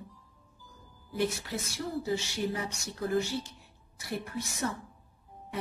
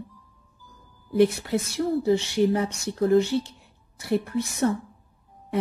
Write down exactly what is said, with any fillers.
l'expression de schémas psychologiques très puissants,